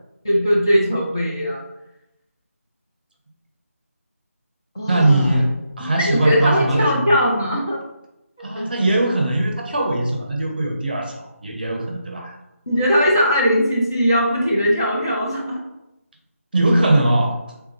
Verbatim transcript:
就就追求不一样。那你还喜欢他什么？跳跳吗？啊，他也有可能，因为他跳过一次嘛，那就会有第二次，也也有可能，对吧？你觉得他会像爱零七七一样不停的跳跳吗？有可能哦。